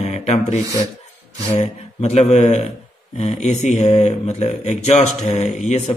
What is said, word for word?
है, टेम्परेचर है, मतलब एसी है, मतलब एग्जॉस्ट है, ये सब